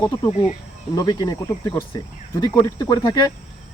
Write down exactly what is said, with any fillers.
কতটুকু নবীকে নিয়ে কটূক্তি করছে। যদি কটূক্তি করে থাকে